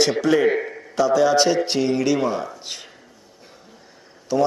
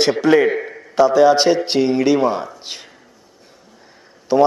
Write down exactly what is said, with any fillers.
Plate, তাতে আছে চিংড়ি মাছ।